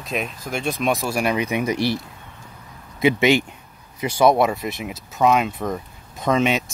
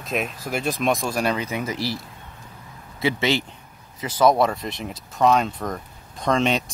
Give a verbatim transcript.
Okay, so they're just mussels and everything to eat. Good bait. If you're saltwater fishing, it's prime for permit,